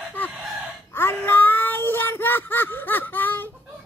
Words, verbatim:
อะไรอะไร